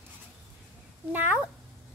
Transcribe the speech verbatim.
Now